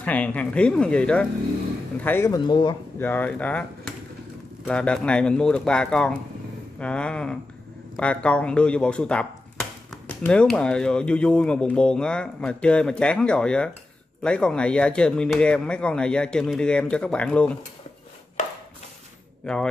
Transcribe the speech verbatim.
hàng hàng hiếm hay gì đó mình thấy cái mình mua rồi đó, là đợt này mình mua được ba con đó, ba con đưa vô bộ sưu tập. Nếu mà vui vui mà buồn buồn á, mà chơi mà chán rồi á, lấy con này ra chơi mini game, mấy con này ra chơi mini game cho các bạn luôn rồi.